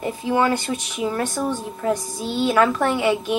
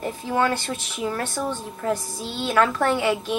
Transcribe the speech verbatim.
If you want to switch to your missiles, you press Z, and I'm playing a game